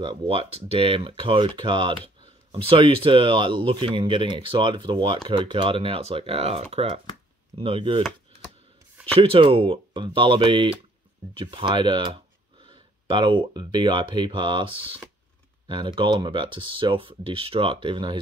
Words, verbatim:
That white damn code card. I'm so used to like looking and getting excited for the white code card, and now it's like, ah, crap, no good. Chuto, Vallaby, Jupiter, Battle V I P Pass, and a Golem about to self-destruct, even though he's